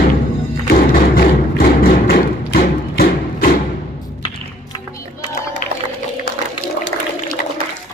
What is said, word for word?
(no speech)